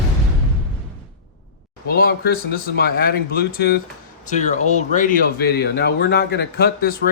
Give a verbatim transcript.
Hello, I'm Chris, and this is my adding Bluetooth to your old radio video. Now, we're not going to cut this radio